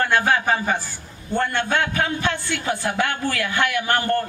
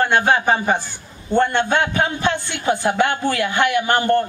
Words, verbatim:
wanavaa pampers. Wanavaa pampers kwa sababu ya haya mambo